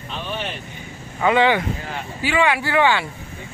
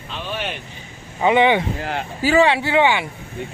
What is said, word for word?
Awes. Halo. Ya. Piruan, piruan.